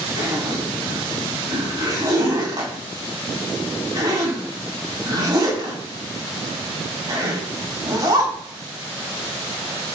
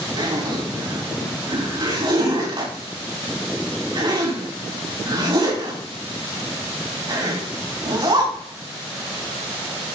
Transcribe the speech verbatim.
(no speech)